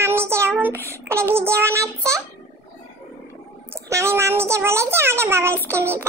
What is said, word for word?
Mummy কিরকম করে video বানাচ্ছে। আমি মাম্মিকে বলেছি আমাকে বাবলস কে দিতে।